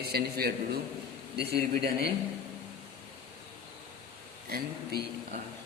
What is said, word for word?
If we have to do this, will be done in N P R.